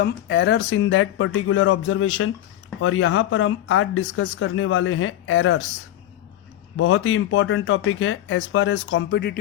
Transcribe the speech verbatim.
some errors in that particular observation। और यहाँ पर हम आज डिस्कस करने वाले हैं एरर्स। बहुत ही इंपॉर्टेंट टॉपिक है एज फार एज कॉम्पिटिटिव